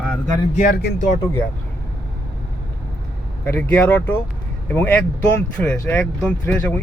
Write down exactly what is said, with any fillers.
আর গাড়ির গিয়ার কিন্তু auto gear, গাড়ির গিয়ার অটো এবং একদম ফ্রেশ, একদম ফ্রেশ এবং